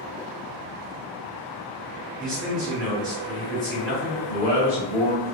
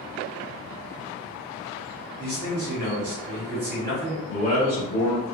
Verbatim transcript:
These things you noticed, you could see nothing. The lad is born